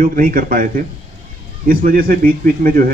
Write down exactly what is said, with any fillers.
उपयोग नहीं कर पाए थे। इस वजह से बीच बीच में जो है